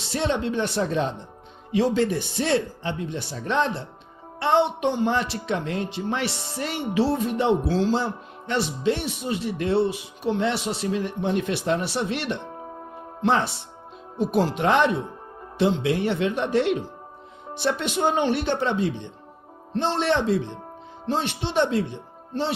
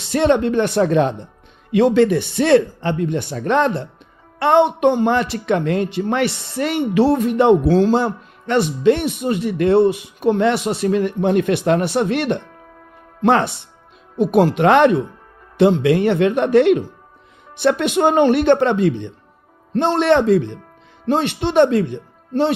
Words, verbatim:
a Bíblia Sagrada e obedecer a Bíblia Sagrada, automaticamente, mas sem dúvida alguma, as bênçãos de Deus começam a se manifestar nessa vida. Mas o contrário também é verdadeiro. Se a pessoa não liga para a Bíblia, não lê a Bíblia, não estuda a Bíblia, não